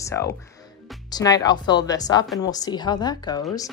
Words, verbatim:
So tonight I'll fill this up and we'll see how that goes.